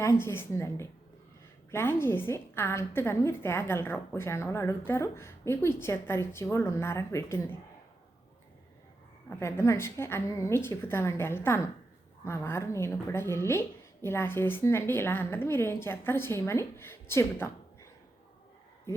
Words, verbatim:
Plan చేసిందండి. Plan చేసి అంతకని మీరు తేగలరు, ఓ క్షణంలో అడుగుతారు, మీకు ఇచ్చేస్తారు, ఇచ్చేవాళ్ళు ఉన్నారని పెట్టింది. ఆ పెద్ద మనిషికి అన్నీ చెబుతామండి, వెళ్తాను, మా వారు నేను కూడా వెళ్ళి ఇలా చేసిందండి, ఇలా అన్నది, మీరు ఏం చేస్తారో చేయమని చెబుతాం.